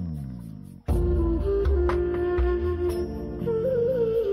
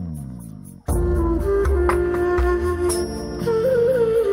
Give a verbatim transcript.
(no speech)